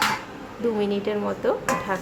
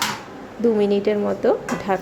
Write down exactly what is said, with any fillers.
দু মিনিটের মতো ঢাকা